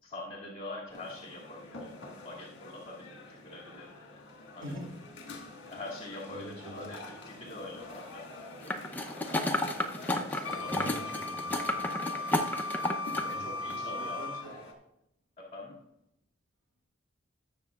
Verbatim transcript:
Sahnede diyorlar ki her şeyi yapabilir. Baget fırlatabilir, tükürebilir. Hani her şeyi yapabilir. Şurada tipi de öyle. Çok iyi çalıyor. Efendim?